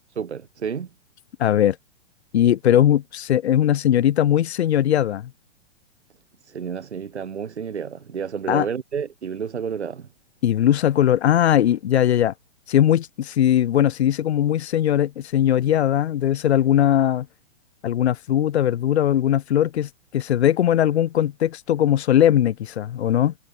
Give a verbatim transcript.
Súper, ¿sí? A ver, y, pero es, un- se- es una señorita muy señoreada. Señora, señorita muy señoriada. Lleva sombrero Ah, verde y blusa colorada. y blusa color. Ah, y ya, ya, ya. Si es muy, si, bueno, si dice como muy señore- señoreada, debe ser alguna, alguna fruta, verdura o alguna flor que, es- que se dé como en algún contexto como solemne, quizá, ¿o no?